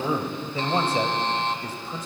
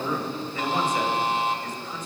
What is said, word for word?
room. Then one set is